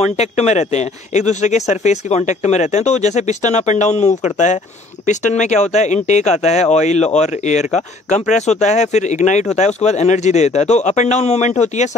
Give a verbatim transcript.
Contact में रहते हैं, एक दूसरे के सरफेस के कांटेक्ट में रहते हैं। तो जैसे piston up and down move करता है, पिस्टन में क्या होता है, इनटेक आता है ऑयल और एयर का, कंप्रेस होता है, फिर इग्नाइट होता है, उसके बाद एनर्जी दे देता है। तो अप एंड डाउन मूवमेंट होती है